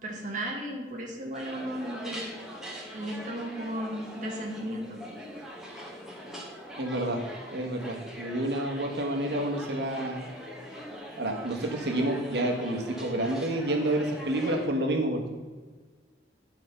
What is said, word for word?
personal y por eso igual a uno no le, le toma como resentimiento. Es verdad, es verdad. De una u otra manera uno se va... Ahora, nosotros seguimos ya con los hijos grandes yendo a ver esas películas por lo mismo.